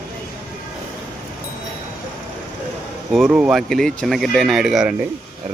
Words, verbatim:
ఊరు వాకిలి చిన్నగిడ్డయ్య నాయుడు గారండి.